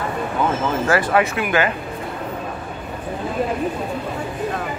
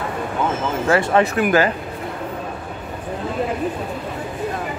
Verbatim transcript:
There's ice cream there.